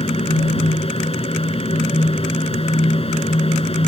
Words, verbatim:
(no speech)